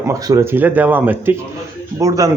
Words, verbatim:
yapmak suretiyle devam ettik. Buradan